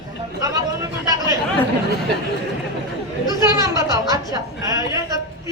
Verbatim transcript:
दुसरं नाम बताओ. अच्छा